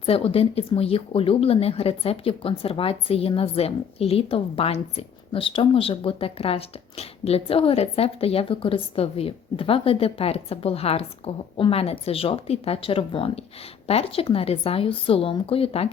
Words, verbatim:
Це один із моїх улюблених рецептів консервації на зиму – літо в банці. Ну що може бути краще? Для цього рецепту я використовую два види перця болгарського. У мене це жовтий та червоний. Перчик нарізаю соломкою, так